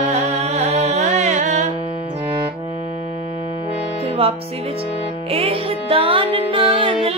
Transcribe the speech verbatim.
फिर वापसी विच एह दान नाल